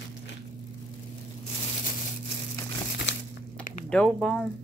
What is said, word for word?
dough bone.